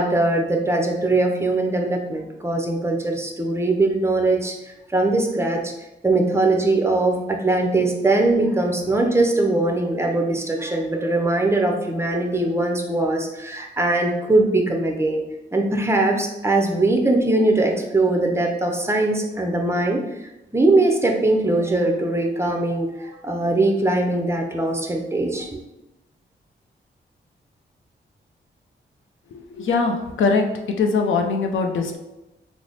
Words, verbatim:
alter the trajectory of human development, causing cultures to rebuild knowledge from the scratch. The mythology of Atlantis then becomes not just a warning about destruction, but a reminder of humanity once was and could become again. And perhaps as we continue to explore the depth of science and the mind, we may stepping closer to reclaiming, uh, reclaiming that lost heritage. Yeah, correct. It is a warning about dis-